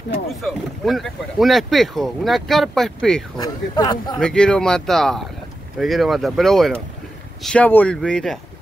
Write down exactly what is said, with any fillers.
No. Un, un espejo, una carpa espejo. Me quiero matar, me quiero matar. Pero bueno, ya volverá.